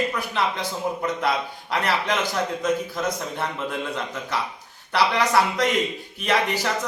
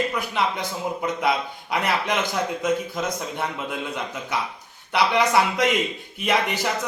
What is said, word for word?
प्रश्न आपल्या समोर पडतात आणि आपल्या लक्षात येतं की खरंच संविधान बदललं जातं का. तर आपल्याला सांगता येईल की या देशाचं